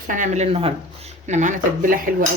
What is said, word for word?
فهنعمل النهارده. احنا معانا تتبيله حلوه قوي